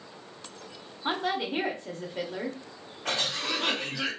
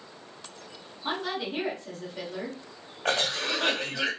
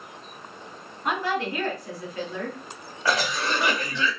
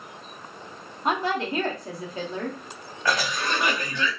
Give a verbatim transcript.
I'm glad to hear it, says the fiddler.